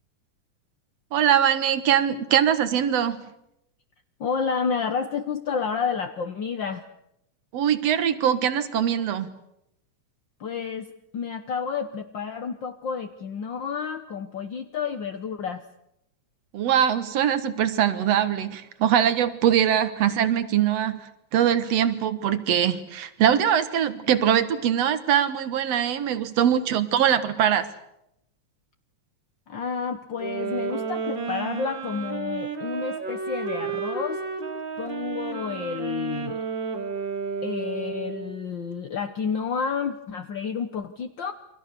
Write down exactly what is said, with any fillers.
Hola, Vane, ¿qué, an- qué andas haciendo? Hola, me agarraste justo a la hora de la comida. Uy, qué rico, ¿qué andas comiendo? Pues me acabo de preparar un poco de quinoa con pollito y verduras. Wow, suena súper saludable. Ojalá yo pudiera hacerme quinoa todo el tiempo porque la última vez que, que probé tu quinoa estaba muy buena, ¿eh? Me gustó mucho. ¿Cómo la preparas? Ah, pues me gusta prepararla como una especie de arroz. Pongo el, el- la quinoa a freír un poquito